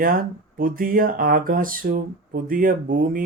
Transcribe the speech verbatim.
ഞാൻ പുതിയ ആകാശവും പുതിയ ഭൂമിയും